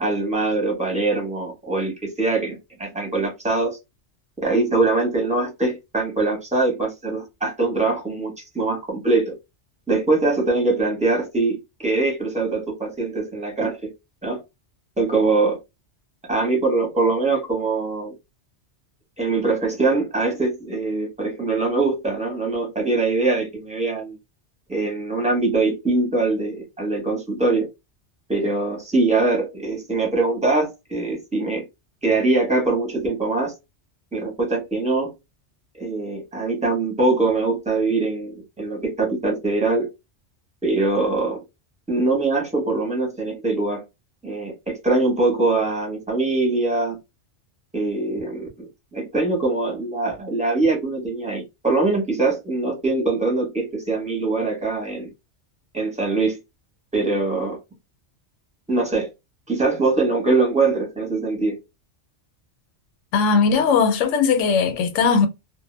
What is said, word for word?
Almagro, Palermo o el que sea que, que no están colapsados, y ahí seguramente no estés tan colapsado y puedas hacer hasta un trabajo muchísimo más completo. Después te vas a tener que plantear si querés cruzarte a tus pacientes en la calle, ¿no? Son como, a mí por lo, por lo menos como en mi profesión, a veces, eh, por ejemplo, no me gusta, ¿no? No me gustaría la idea de que me vean en un ámbito distinto al de, al del consultorio. Pero sí, a ver, eh, si me preguntás eh, si me quedaría acá por mucho tiempo más, mi respuesta es que no. Eh, a mí tampoco me gusta vivir en, en lo que es Capital Federal, pero no me hallo por lo menos en este lugar. Eh, extraño un poco a mi familia, eh, extraño como la, la vida que uno tenía ahí. Por lo menos quizás no estoy encontrando que este sea mi lugar acá en, en San Luis, pero no sé, quizás vos en Neuquén lo encuentres en ese sentido. Ah, mirá vos, yo pensé que, que estabas